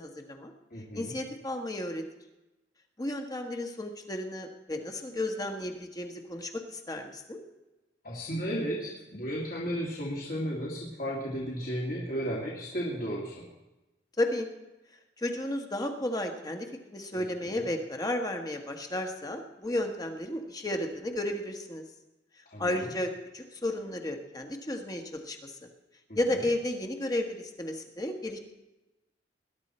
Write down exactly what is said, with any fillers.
hazırlamak, Hı hı. inisiyatif almayı öğretir. Bu yöntemlerin sonuçlarını ve nasıl gözlemleyebileceğimizi konuşmak ister misin? Aslında evet, bu yöntemlerin sonuçlarını nasıl fark edebileceğimi öğrenmek isterim doğrusu. Tabii. Çocuğunuz daha kolay kendi fikrini Hı söylemeye hı. ve karar vermeye başlarsa bu yöntemlerin işe yaradığını görebilirsiniz. Tamam. Ayrıca küçük sorunları kendi çözmeye çalışması Hı ya da hı. evde yeni görevler istemesi de gelişim